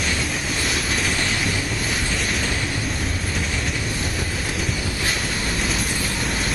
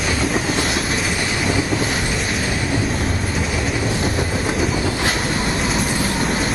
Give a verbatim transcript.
(no speech)